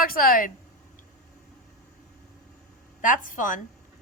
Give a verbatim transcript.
Dark side. That's fun.